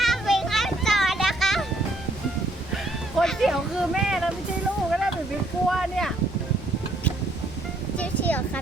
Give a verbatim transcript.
เป็นอันจอนะคะคนเฉียวคือแม่แล้วไม่ใช่ลูกก็ได้แบบเป็นกลัวเนี่ยเฉียวๆค่ะ